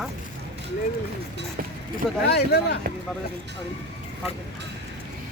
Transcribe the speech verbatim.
లేదు